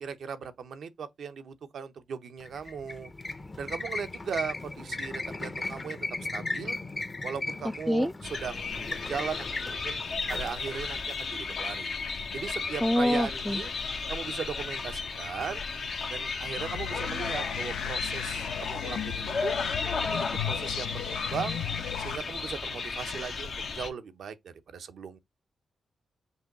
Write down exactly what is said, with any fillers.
kira-kira berapa menit waktu yang dibutuhkan untuk joggingnya kamu. Dan kamu ngelihat juga kondisi detak jantung kamu yang tetap stabil, walaupun kamu Oke. sedang berjalan yang mungkin pada akhirnya nanti akan jadi berlari. Jadi setiap Oh, perayaan oke. ini kamu bisa dokumentasikan dan akhirnya kamu bisa melihat bahwa proses kamu ngelakuin itu itu proses yang berkembang sehingga kamu bisa termotivasi lagi untuk jauh lebih baik daripada sebelumnya.